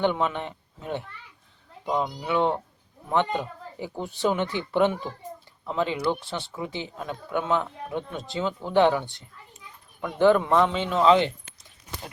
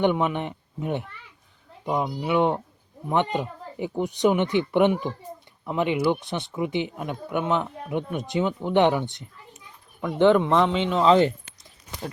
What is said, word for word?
ચાંદલમાના મેળે. તો આ મેળો માત્ર એક ઉત્સવ નથી, પરંતુ અમારી લોક સંસ્કૃતિ અને પરમારથનું જીવંત ઉદાહરણ છે. પણ દર મા મહિનો આવે